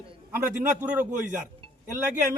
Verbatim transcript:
আমরা দিননাথপুরের গোইজার এর লাগে